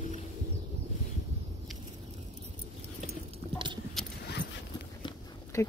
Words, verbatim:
Как